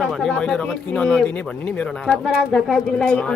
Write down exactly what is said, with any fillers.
भन्ने मैले रगत किन नदिने भन्ने नि मेरो नारा हो।